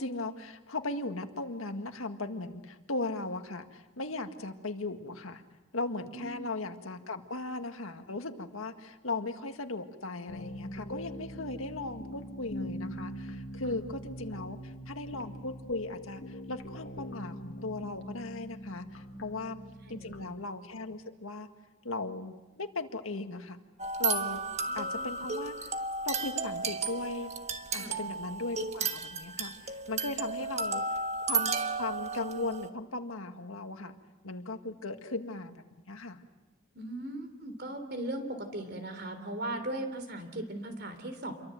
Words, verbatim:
จริงแล้วพอไปอยู่ ณ ตรงนั้นน่ะค่ะ มันเหมือนตัวเราอะค่ะไม่อยากจะไปอยู่อะค่ะ เราเหมือนแค่เราอยากจะกลับบ้านน่ะค่ะ รู้สึกแบบว่าเราไม่ค่อยสะดวกใจ อะไรอย่างเงี้ยค่ะ ก็ยังไม่เคยได้ลองพูดคุยเลยนะคะ คือก็จริง ๆ แล้วถ้าได้ลองพูดคุยอาจจะลดความประหม่าของตัวเราก็ได้นะคะ เพราะว่าจริง ๆ แล้วเราแค่รู้สึกว่าเราไม่เป็นตัวเองอะค่ะ เราอาจจะเป็นเพราะว่าเราคุยภาษาอังกฤษด้วย อาจจะเป็นแบบนั้นด้วยหรือเปล่า แบบเนี้ยค่ะ มันก็เลยทำให้เรา ความ ความกังวลหรือความประหม่าของเราอะค่ะ มันก็คือเกิดขึ้นมาแบบเนี้ยค่ะ อืม ก็เป็นเรื่องปกติเลยนะคะ เพราะว่าด้วยภาษาอังกฤษเป็นภาษาที่ สอง